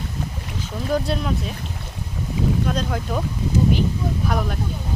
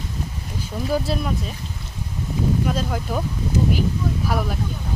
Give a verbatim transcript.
সৌন্দর্যের মাঝে আপনাদের হয়তো খুবই ভালো লাগবে।